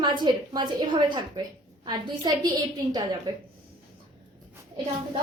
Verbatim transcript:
মাঝের মাঝে এভাবে থাকবে আর দুই সাইড দিয়ে এই প্রিন্টটা যাবে। এটা আমাকে